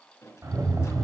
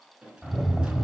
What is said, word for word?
(no speech)